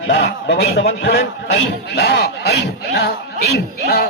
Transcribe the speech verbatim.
Nah, teman-teman kalian, nah, nah, nah,